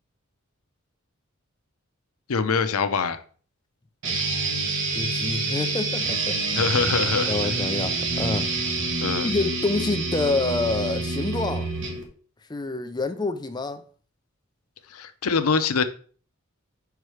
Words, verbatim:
有没有想法？一鸡，让我想想，嗯，这嗯，个东西的形状是圆柱体吗？这个东西的